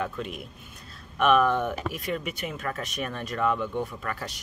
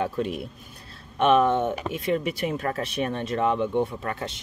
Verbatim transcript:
Curi. Uh, if you're between Prakashi and Najiraba, go for Prakashi.